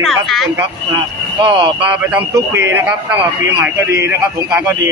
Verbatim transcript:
ครับทุกคนครับก็มาไปทำทุกปีนะครับตั้งแต่ปีใหม่ก็ดีนะครับสงกรานต์ก็ดี